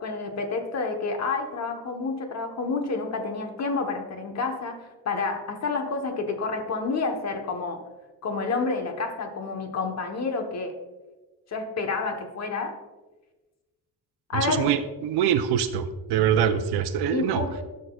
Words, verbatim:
con el pretexto de que, ay, trabajo mucho, trabajo mucho y nunca tenías tiempo para estar en casa, para hacer las cosas que te correspondía hacer como, como el hombre de la casa, como mi compañero que yo esperaba que fuera. A Eso ver, es muy, muy injusto, de verdad, Lucía. Eh, no,